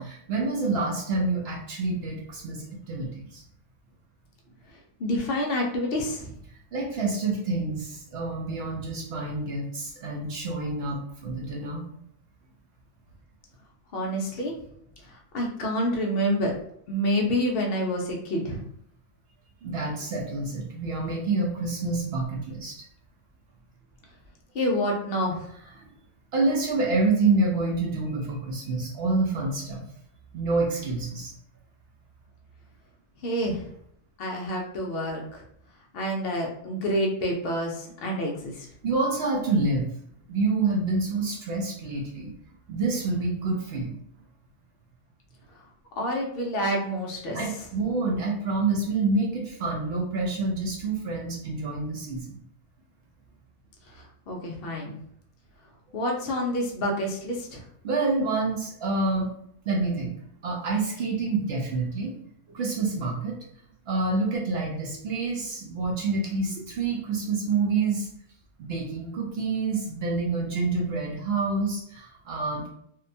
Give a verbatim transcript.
When was the last time you actually did Christmas activities? Define activities. Like festive things, uh, beyond just buying gifts and showing up for the dinner. Honestly, I can't remember. Maybe when I was a kid. That settles it. We are making a Christmas bucket list. Hey, what now? A list of everything we are going to do before Christmas, all the fun stuff. No excuses. Hey, I have to work and uh, grade papers and exist. You also have to live. You have been so stressed lately. This will be good for you. Or it will add more I stress. won't, I promise. We'll make it fun. No pressure, just two friends enjoying the season. Okay, fine. What's on this bucket list? Well, once, uh, let me think. Uh, ice skating, definitely. Christmas market. Uh, look at light displays, watching at least three Christmas movies, baking cookies, building a gingerbread house, um,